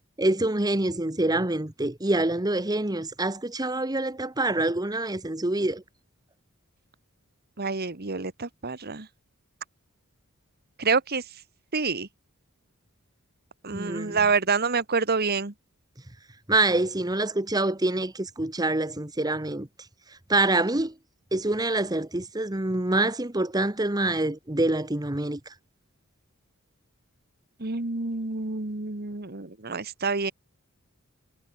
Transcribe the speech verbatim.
Es un genio, sinceramente. Y hablando de genios, ¿ha escuchado a Violeta Parra alguna vez en su vida? Vaya, Violeta Parra. Creo que sí. Mm, la Mm. verdad no me acuerdo bien. Madre, si no la ha escuchado, tiene que escucharla, sinceramente. Para mí, es una de las artistas más importantes, mae, de, de Latinoamérica. Mm, no está bien.